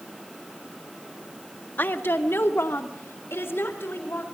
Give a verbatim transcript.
I have done no wrong. It is not doing wrong.